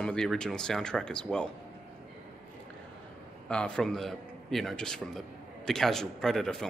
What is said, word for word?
some of the original soundtrack as well. Uh, from the, you know, just from the, the casual Predator film.